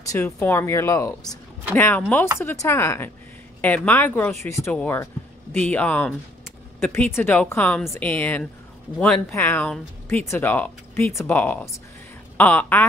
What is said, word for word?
to form your loaves. Now, most of the time at my grocery store, the um, the pizza dough comes in one pound pizza dough, pizza balls. Uh, I